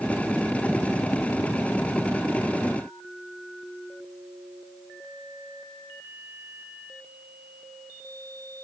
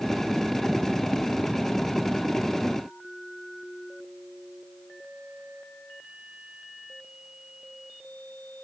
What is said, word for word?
(no speech)